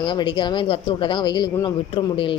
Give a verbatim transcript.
வெடிக்காமல் இந்த வறுத்து விட்டா தாங்க வெயிலுக்கு நம்ம விட்டுற முடியல.